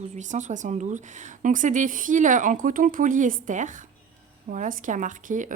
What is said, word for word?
huit cent soixante-douze. Donc c'est des fils en coton polyester. Voilà ce qui a marqué